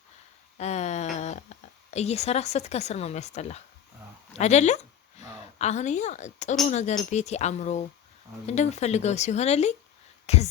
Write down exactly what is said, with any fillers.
እየሰራህ ስትከስር ነው የሚያስጠላ አይደለ? አሁን ያ ጥሩ ነገር ቤቴ አምሮ እንደምፈልገው ሲሆንልኝ